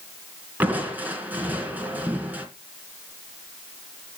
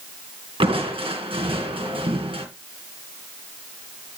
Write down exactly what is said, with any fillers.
(no speech)